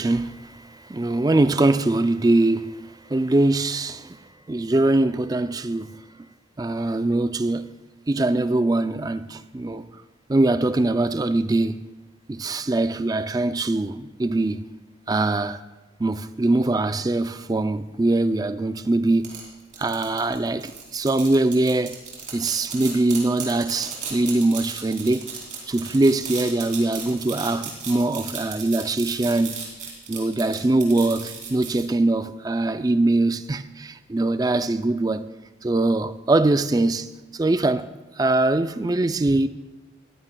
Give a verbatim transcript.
You know, when it comes to holiday, holidays is very important to uh, you know to each and every one. And you know, when we are talking about holiday, it's like we are trying to maybe uh move, remove ourselves from where we are going to, maybe uh like somewhere where it's maybe not that really much friendly, to place where they are, we are going to have more of uh, relaxation. You know, there's no work, no checking of uh, emails. You know, that's a good one. So all those things. So if I'm uh if maybe say